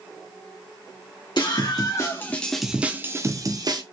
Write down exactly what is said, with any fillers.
(no speech)